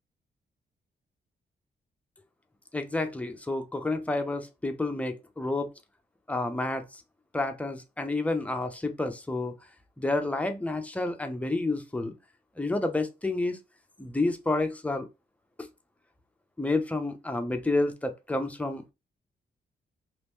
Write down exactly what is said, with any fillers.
Exactly. So coconut fibers, people make ropes, uh, mats, patterns, and even uh, slippers. So they are light, natural, and very useful. You know the best thing is these products are made from uh, materials that comes from